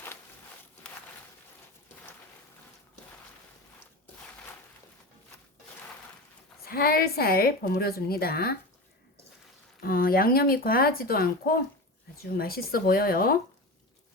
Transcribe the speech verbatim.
살살 버무려 줍니다. 어, 양념이 과하지도 않고 아주 맛있어 보여요.